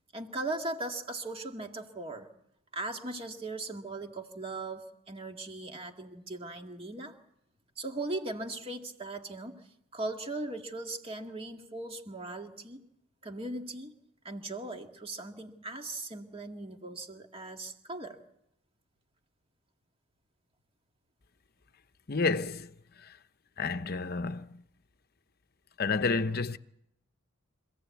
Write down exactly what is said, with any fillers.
And colors are thus a social metaphor, as much as they're symbolic of love, energy, and I think the divine Leela. So, Holi demonstrates that, you know, cultural rituals can reinforce morality, community, and joy through something as simple and universal as color. Yes, and uh, another interesting